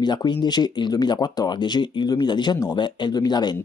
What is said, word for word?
duemilaquindici, il duemilaquattordici, il duemiladiciannove e il duemilaventi.